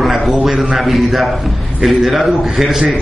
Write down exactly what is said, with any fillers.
La gobernabilidad, el liderazgo que ejerce